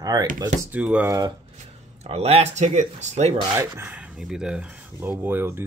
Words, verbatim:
All right, let's do uh, our last ticket, sleigh ride. Maybe the low boy will do